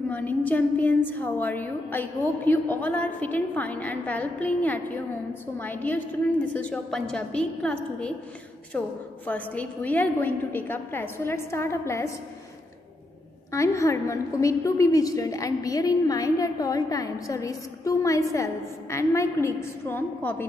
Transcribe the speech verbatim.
Good morning champions, how are you? I hope you all are fit and fine and well playing at your home. So my dear student, this is your Punjabi class today. So firstly we are going to take up class. So let's start a class. I'm Harman, commit to be vigilant and bear in mind at all times a risk to myself and my colleagues from COVID